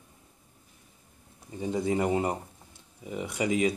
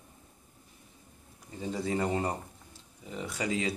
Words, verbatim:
إذا الذين هنا خلية